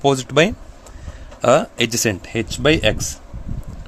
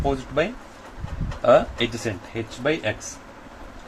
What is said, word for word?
opposite by uh, adjacent, h by x.